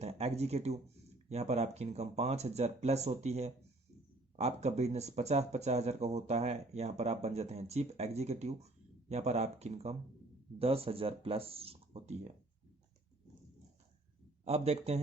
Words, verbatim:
सकता है। एग्जीक्यूटिव, यहाँ पर आपकी इनकम पाँच हज़ार प्लस होती है, आपका बिजनेस पचास पचास हज़ार का होता है, यहाँ पर आप बन जाते हैं चीफ एग्जीक्यूटिव, यहाँ पर आपकी इनकम दस हज़ार प्लस होती है। अब देखते हैं